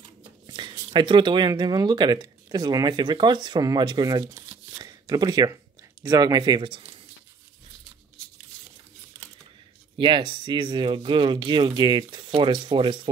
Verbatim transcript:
I threw it away and didn't even look at it. This is one of my favorite cards from Magic Arena. I'm gonna put it here. These are like my favorites. Yes, he's a Gilgate, Forest, Forest, Forest.